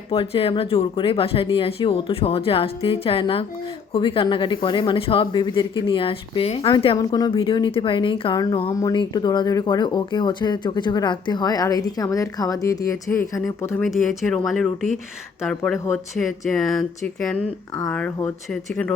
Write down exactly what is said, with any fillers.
পর্যায়ে আমরা জোর করে বাসায় নিয়ে আসি। ও তো সহজে আসতেই চায় না, খুবই কান্নাকাটি করে, মানে সব বেবিদেরকে নিয়ে আসবে। আমি তেমন কোনো ভিডিও নিতে পারিনি কারণ নহমনি একটু দৌড়াদৌড়ি করে, ওকে হচ্ছে চোখে চোখে রাখতে হয়। আর এইদিকে আমাদের খাওয়া দিয়ে দিয়েছে। এখানে প্রথমে দিয়েছে রুমালি রুটি, তারপরে হচ্ছে চিকেন আর হচ্ছে চিকেন